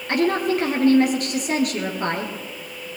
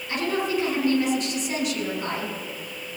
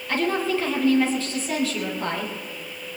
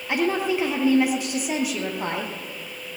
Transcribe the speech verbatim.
"I do not think I have any message to send," she replied.